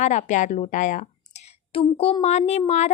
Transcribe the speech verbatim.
सारा प्यार लुटाया। तुमको माँ ने मारा